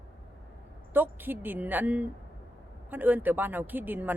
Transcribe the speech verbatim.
ตกขี้ดินนั้นเพิ่นเอิ้นแต่บ้านเฮาขี้ดินมัน